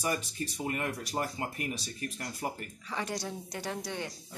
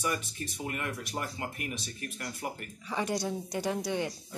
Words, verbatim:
side just keeps falling over. It's like my penis, it keeps going floppy. I didn't didn't do it.